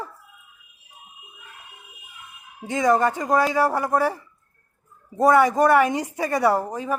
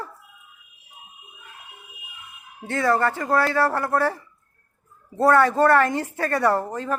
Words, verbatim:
দিয়ে দাও, গাছের গোড়ায় দাও ভালো করে, গোড়ায় গোড়ায় নিচ থেকে দাও ওইভাবে।